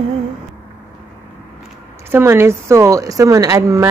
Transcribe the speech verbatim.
Someone is so, someone admires